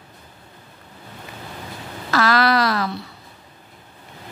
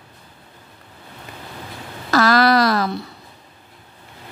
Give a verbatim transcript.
आम